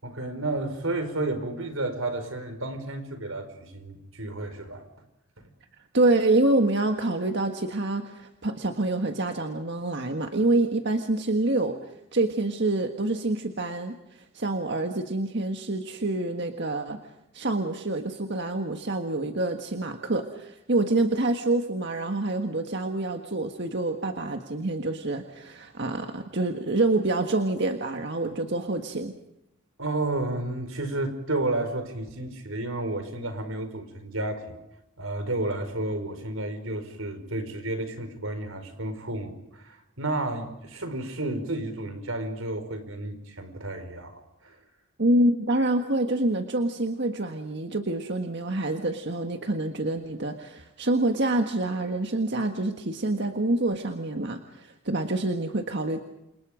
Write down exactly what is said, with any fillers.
OK，那所以说也不必在他的生日当天去给他举行聚会，是吧？对，因为我们要考虑到其他朋小朋友和家长能不能来嘛，因为一般星期六这天是都是兴趣班，像我儿子今天是去那个上午是有一个苏格兰舞，下午有一个骑马课。因为我今天不太舒服嘛，然后还有很多家务要做，所以就爸爸今天就是啊、就是任务比较重一点吧，然后我就做后勤。哦，其实对我来说挺新奇的，因为我现在还没有组成家庭。呃，对我来说，我现在依旧是最直接的亲属关系还是跟父母。那是不是自己组成家庭之后会跟以前不太一样？嗯，当然会，就是你的重心会转移。就比如说你没有孩子的时候，你可能觉得你的生活价值啊、人生价值是体现在工作上面嘛，对吧？就是你会考虑